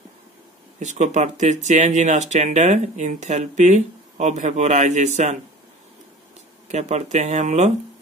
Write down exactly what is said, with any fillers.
इसको पढ़ते change in standard enthalpy of vaporisation. क्या पढ़ते हैं हम लोग?